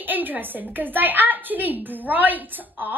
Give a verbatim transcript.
interesting because they actually bright up.